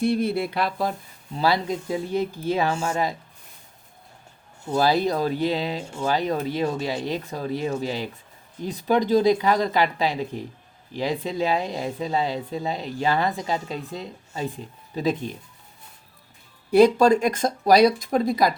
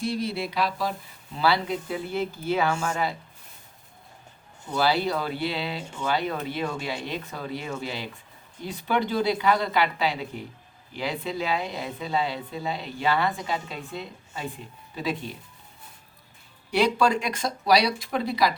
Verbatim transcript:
सीधी रेखा पर मान के चलिए कि ये हमारा y और ये है y और ये हो गया x और ये हो गया x। इस पर जो रेखा अगर काटता है, देखिए ऐसे ले आए, ऐसे लाए, ऐसे लाए, यहाँ से काट कैसे ऐसे, तो देखिए एक पर x y अक्ष पर भी काट